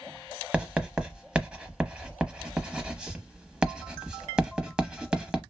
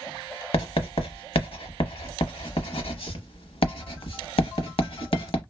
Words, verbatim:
(no speech)